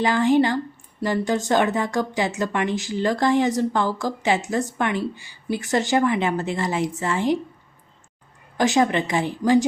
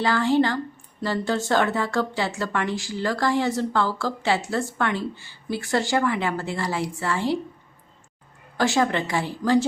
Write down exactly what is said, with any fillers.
आहे ना, नंतरचं अर्धा कप त्यातलं पाणी शिल्लक आहे, अजून पाव कप त्यातलंच पाणी मिक्सरच्या भांड्यामध्ये घालायचं आहे. अशा प्रकारे म्हणजे